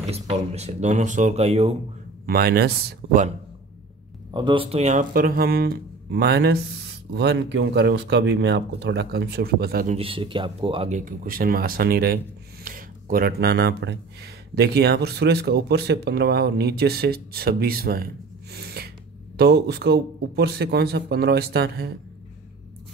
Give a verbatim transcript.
इस फॉर्मूले से, दोनों शोर का योग माइनस वन। और दोस्तों यहाँ पर हम माइनस वन क्यों करें उसका भी मैं आपको थोड़ा कंसेप्ट बता दूं, जिससे कि आपको आगे के क्वेश्चन में आसानी रहे, को रटना ना पड़े। देखिए यहाँ पर सुरेश का ऊपर से पंद्रहवां और नीचे से छब्बीसवां है, तो उसका ऊपर से कौन सा पंद्रहवां स्थान है,